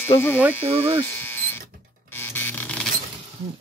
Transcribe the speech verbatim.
doesn't like the reverse.